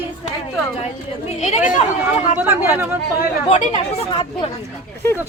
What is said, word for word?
এটাকে বডি না শুধু হাত ধরে